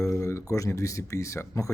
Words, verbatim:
кожні двісті п'ятдесят. Ну,